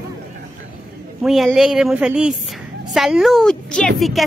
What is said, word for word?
Muy alegre, muy feliz. ¡Salud, Jessica!